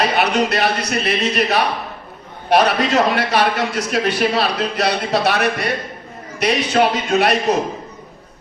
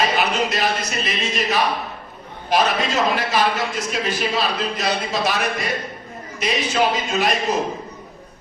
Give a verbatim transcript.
अर्जुन दयाल जी से ले लीजिएगा। और अभी जो हमने कार्यक्रम जिसके विषय में अर्जुन दयाल जी बता रहे थे, तेईस चौबीस जुलाई को